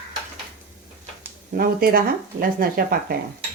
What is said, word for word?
नऊ ते दहा लसणाच्या पाकळ्या.